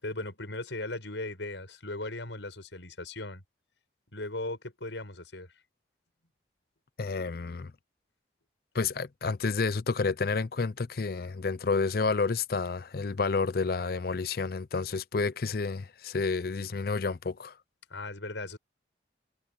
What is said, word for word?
Entonces, bueno, primero sería la lluvia de ideas, luego haríamos la socialización, luego, ¿qué podríamos hacer? Em, pues a- antes de eso tocaría tener en cuenta que dentro de ese valor está el valor de la demolición, entonces puede que se, se disminuya un poco. Ah, es verdad, eso